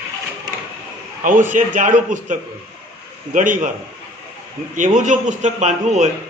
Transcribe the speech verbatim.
આવું સેજ જાડું પુસ્તક હોય ઘણીવાર એવું જો પુસ્તક બાંધવું હોય